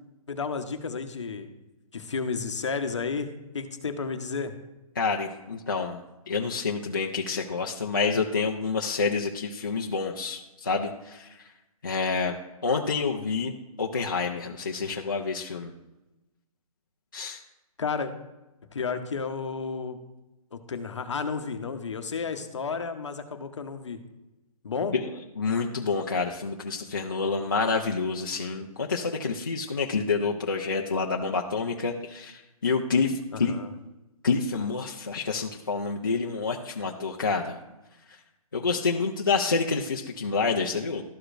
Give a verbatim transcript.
me dar umas dicas aí de, de filmes e séries aí. O que que tu tem pra me dizer? Cara, então, eu não sei muito bem o que que você gosta, mas eu tenho algumas séries aqui, filmes bons, sabe? É, ontem eu vi Oppenheimer, não sei se você chegou a ver esse filme. Cara, é pior que eu. Oppenheimer. Ah, não vi, não vi. Eu sei a história, mas acabou que eu não vi. Bom? Muito bom, cara, o filme do Christopher Nolan, maravilhoso, assim. Conta a história que ele fez, como é que ele liderou o projeto lá da bomba atômica. E o Cliff, Cliff, Aham. Cliff Murphy, acho que é assim que fala o nome dele, um ótimo ator, cara. Eu gostei muito da série que ele fez, Peaky Blinders, você viu?